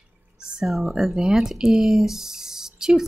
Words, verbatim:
So that is two